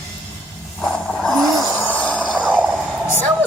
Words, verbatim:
So